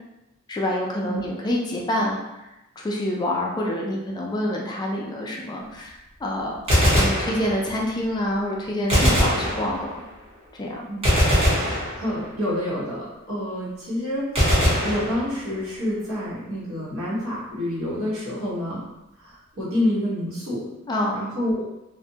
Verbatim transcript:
是吧？有可能你们可以结伴出去玩儿，或者你可能问问他那个什么，呃，推荐的餐厅啊，或者推荐的地方去逛逛，这样。呃，有的有的。呃，其实我当时是在那个南法旅游的时候呢，我订了一个民宿，然哦。后